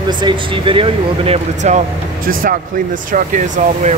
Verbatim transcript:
This H D video, you will have been able to tell just how clean this truck is all the way around.